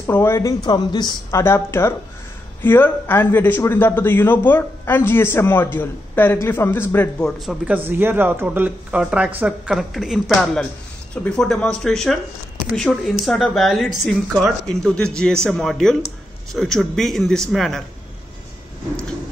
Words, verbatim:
providing from this adapter here, and we are distributing that to the U N O board and G S M module directly from this breadboard. So because here our total uh, tracks are connected in parallel. So before demonstration, we should insert a valid SIM card into this G S M module. So it should be in this manner.